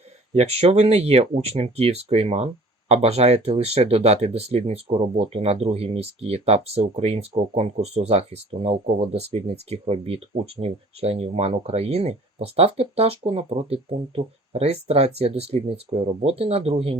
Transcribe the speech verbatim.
Якщо ви не є учнем Київської МАН, а бажаєте лише додати дослідницьку роботу на другий міський етап всеукраїнського конкурсу захисту науково-дослідницьких робіт учнів-членів МАН України, поставте пташку напроти пункту «Реєстрація дослідницької роботи на другий